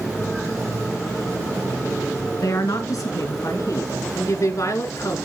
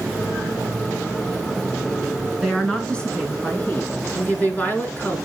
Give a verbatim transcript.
They are not dissipated by heat and give a violet color.